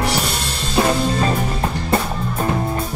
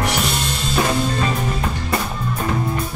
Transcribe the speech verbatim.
(no speech)